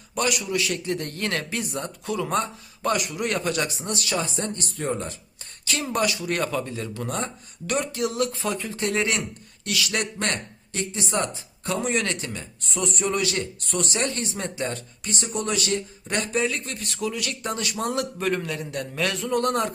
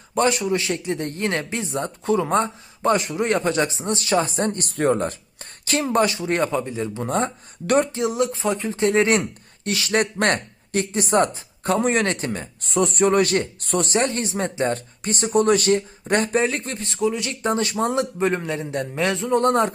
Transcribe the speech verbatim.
Başvuru şekli de yine bizzat kuruma başvuru yapacaksınız. Şahsen istiyorlar. Kim başvuru yapabilir buna? dört yıllık fakültelerin işletme, iktisat, kamu yönetimi, sosyoloji, sosyal hizmetler, psikoloji, rehberlik ve psikolojik danışmanlık bölümlerinden mezun olan arkadaşlar